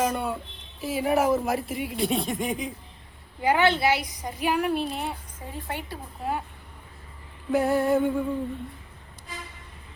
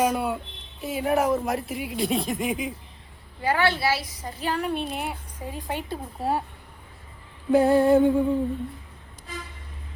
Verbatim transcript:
என்னடா ஒரு மாதிரி திருவிக்கிட்டு இருக்குது. விரால் காய்ஸ், சரியான மீன். சரி ஃபைட்டு கொடுக்கும்.